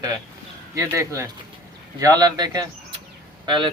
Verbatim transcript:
ये देख लें झालर देखें, पहले